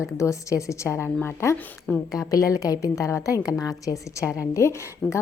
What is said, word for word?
దోశ చేసి ఇచ్చారనమాట. ఇంకా పిల్లలకి అయిపోయిన తర్వాత ఇంకా నాకు చేసి ఇచ్చారండి. ఇంకా